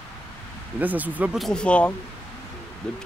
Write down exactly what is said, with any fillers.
Et là, ça souffle un peu trop fort. Hein.